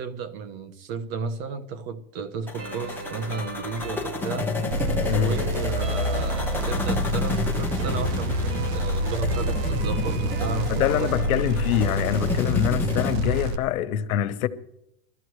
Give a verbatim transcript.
تبدأ من الصيف ده مثلا تاخد تاخد كورس مثلا إنجليزي ولا بتاع، وتبدأ تشتغل في سنة واحدة ممكن اللغة بتاعتك تتظبط وبتاع. فده اللي انا بتكلم فيه، يعني انا بتكلم ان انا السنه الجايه فع... انا لسه